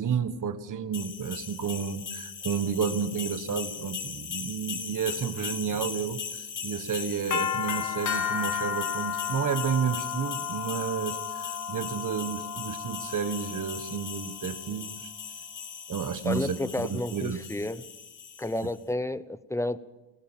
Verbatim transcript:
Sim, fortezinho, assim com, com um bigode muito engraçado, pronto, e, e é sempre genial ele, e a série é, é também uma série como o Sherlock Holmes, não é bem o mesmo estilo, mas dentro da- do, do estilo de séries assim de detetives, eu acho que é uma Olha, série por acaso não muito divertida. conhecia, se calhar até, se calhar